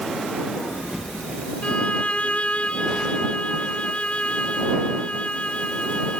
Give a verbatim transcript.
(no speech)